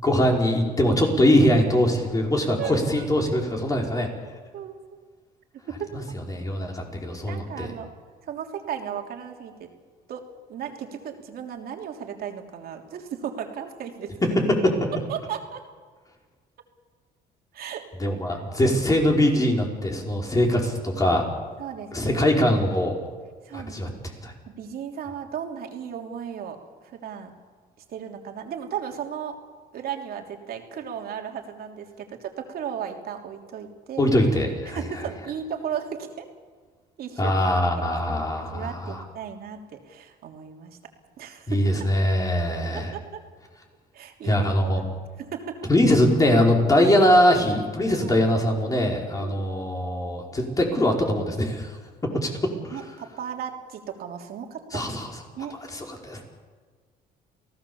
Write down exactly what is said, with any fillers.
ご飯に行ってもちょっといい部屋に通してくれる、もしくは個室に通してくれるとか、そんなんですかね。ありますよね、世の中ってけど、そういうのって。その世界が分からなすぎて、どな結局自分が何をされたいのかがちょっと分かんないんですでもまあ絶世の美人になってその生活とか世界観を味わってみたい。美人さんはどんないい思いを普段してるのかな。でも多分その裏には絶対苦労があるはずなんですけど、ちょっと苦労は一旦置いといて置いといていいところだけ一緒に味わっていきたいなって思いました。いいですね。いや、あのプリンセスってあのダイアナ妃、プリンセスダイアナさんもね、あの絶対苦労あったと思うんですね。もちろん。パパラッチとかもすごかったですね。そうそうそう、パパラッチすごかったです。